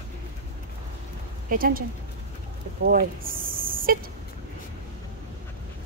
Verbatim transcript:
Pay attention. Good boy. Sit.